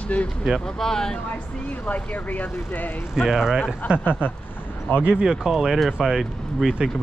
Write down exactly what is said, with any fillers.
Steve. Yep. Bye-bye. You know, I see you like every other day. Yeah, right. I'll give you a call later if I rethink about